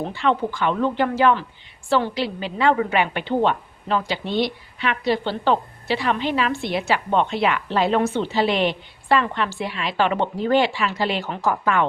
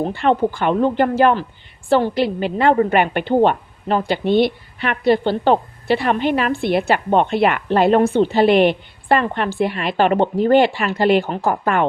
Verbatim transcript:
สูงเท่าภูเขาลูกย่อมๆส่งกลิ่นเหม็นเน่ารุนแรงไปทั่วนอกจากนี้หากเกิดฝนตกจะทำให้น้ำเสียจากบ่อขยะไหลลงสู่ทะเลสร้างความเสียหายต่อระบบนิเวศทางทะเลของเกาะเต่า